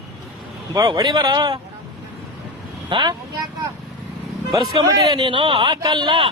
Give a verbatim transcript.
ಹೊಡಿ ಬರ ಬರ್ಸ್ಕೊಂಡ್ಬಿಟ್ಟಿದೆ ನೀನು ಹಾಕಲ್ಲ.